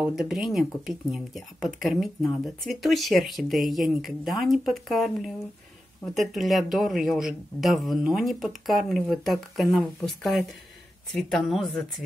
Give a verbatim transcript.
Удобрения купить негде, а подкормить надо. Цветущие орхидеи я никогда не подкармливаю. Вот эту Леодору я уже давно не подкармливаю, так как она выпускает цветонос за цветом.